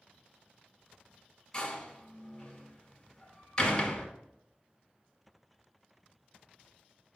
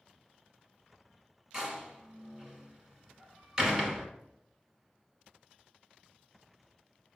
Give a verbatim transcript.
(no speech)